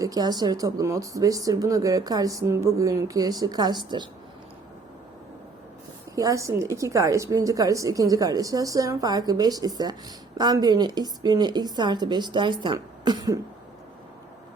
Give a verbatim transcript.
Zekâşehir toplamı otuz beştir. Buna göre kardeşinin bugünkü yaşı kaçtır? Ya şimdi iki kardeş, birinci kardeş, ikinci kardeş. Yaşlarının farkı beş ise ben birine x, birine x artı beş dersem